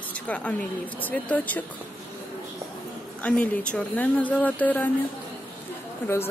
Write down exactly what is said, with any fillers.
Амели в цветочек. Амели черная на золотой раме. Роза.